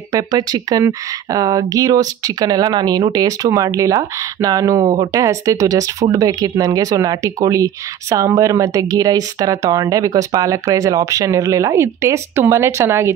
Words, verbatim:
Pepper chicken, ghee roast chicken ಎಲ್ಲ ನಾನು ಏನೂ ಟೇಸ್ಟು ಮಾಡಲಿಲ್ಲ. ನಾನು ಹೊಟ್ಟೆ ಹಸ್ತಿತ್ತು, ಜಸ್ಟ್ ಫುಡ್ ಬೇಕಿತ್ತು ನನಗೆ. ಸೊ ನಾಟಿ ಕೋಳಿ ಸಾಂಬಾರು ಮತ್ತು ಗೀ ರೈಸ್ ಥರ ತೊಗೊಂಡೆ, ಬಿಕಾಸ್ ಪಾಲಕ್ ರೈಸಲ್ಲಿ ಆಪ್ಷನ್ ಇರಲಿಲ್ಲ. ಇದು ಟೇಸ್ಟ್ ತುಂಬಾ ಚೆನ್ನಾಗಿತ್ತು.